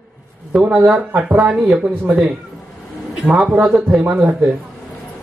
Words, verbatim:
दोन हजार अठरा आणि एकोणीस मध्ये महापुराचं थैमान घातलं.